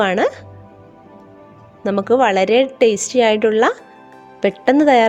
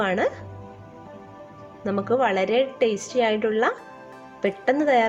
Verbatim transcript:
ആണ്. നമുക്ക് വളരെ ടേസ്റ്റി ആയിട്ടുള്ള പെട്ടെന്ന് തയ്യാറാക്കാം